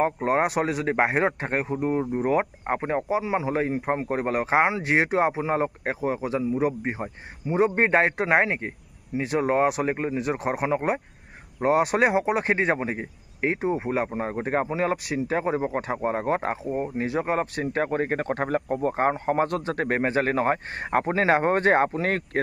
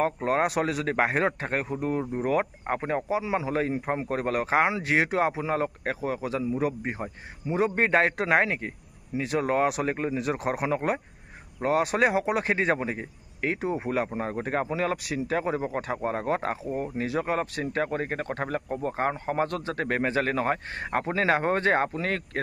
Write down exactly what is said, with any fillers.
ল'ৰা ছোৱালী যদি বাহিৰত থাকে সুদূৰ দূৰত আপুনি অকণমান হ'লেও ইনফৰ্ম কৰিব লাগিব, কাৰণ যিহেতু আপোনালোক একো একোজন মুৰব্বী হয়। মুৰব্বীৰ দায়িত্ব নাই নেকি নিজৰ ল'ৰা ছোৱালীক লৈ, নিজৰ ঘৰখনক লৈ? ল'ৰা ছোৱালীয়ে সকলো খেদি যাব নেকি? এইটো ভুল আপোনাৰ। গতিকে আপুনি অলপ চিন্তা কৰিব কথা কোৱাৰ আগত, আকৌ নিজকে অলপ চিন্তা কৰি কিনে কথাবিলাক ক'ব, কাৰণ সমাজত যাতে বেমেজালি নহয়। আপুনি নাভাবে যে আপুনি